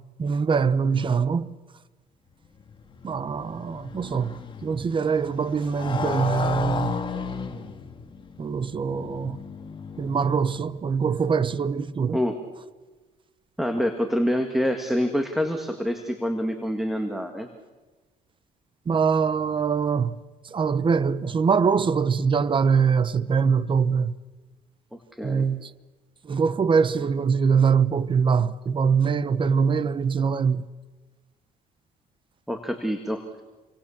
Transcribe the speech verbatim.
in inverno, diciamo, ma non lo so, ti consiglierei probabilmente, non lo so, il Mar Rosso o il Golfo Persico addirittura. Mm. Ah, beh, potrebbe anche essere. In quel caso sapresti quando mi conviene andare? Ma allora dipende, sul Mar Rosso potresti già andare a settembre, ottobre. Ok. Eh, sul Golfo Persico ti consiglio di andare un po' più in là, tipo almeno perlomeno inizio novembre. Ho capito.